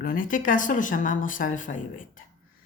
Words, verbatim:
En este caso lo llamamos alfa y beta.